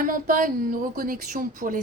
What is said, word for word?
Vraiment pas une reconnexion pour les